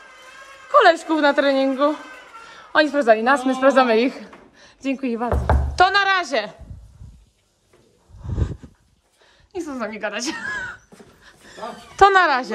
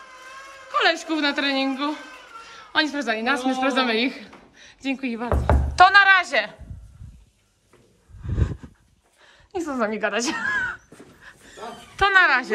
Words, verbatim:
koleżków na treningu. Oni sprawdzali nas, my sprawdzamy ich. Dziękuję bardzo. To na razie. Nie chcę z nami gadać. To na razie.